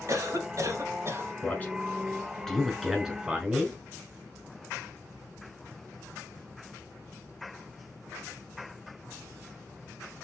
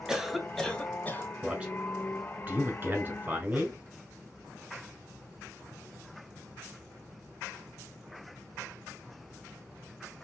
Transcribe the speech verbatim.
What? Do you again defy me?